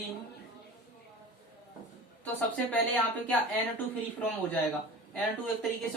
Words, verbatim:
तो सबसे पहले यहाँ पे क्या एन टू फ्री फ्रॉम हो जाएगा। एन टू एक तरीके से